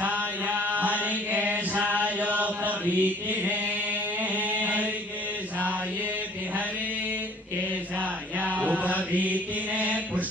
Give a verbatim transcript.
हरिकेशायोक्तभीतिने हरिकेशायेति Hari केशाय उपभीतिने